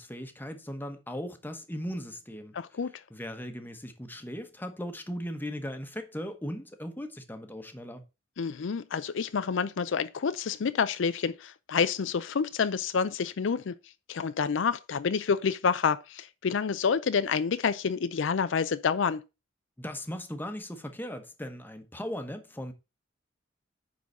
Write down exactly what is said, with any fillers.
Fähigkeit, sondern auch das Immunsystem. Ach gut. Wer regelmäßig gut schläft, hat laut Studien weniger Infekte und erholt sich damit auch schneller. Mhm. Also ich mache manchmal so ein kurzes Mittagsschläfchen, meistens so fünfzehn bis zwanzig Minuten. Ja, und danach, da bin ich wirklich wacher. Wie lange sollte denn ein Nickerchen idealerweise dauern? Das machst du gar nicht so verkehrt, denn ein Powernap von